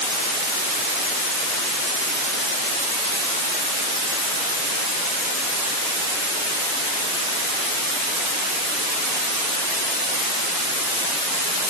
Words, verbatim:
(no speech)